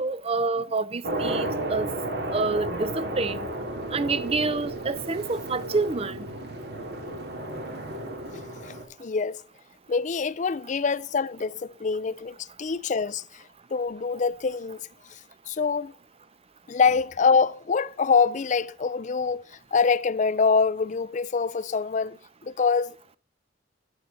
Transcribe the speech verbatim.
So, uh, hobbies teach us uh, discipline, and it gives a sense of achievement. Yes, maybe it would give us some discipline. It would teach us to do the things. So, like, uh, what hobby like would you uh, recommend or would you prefer for someone? Because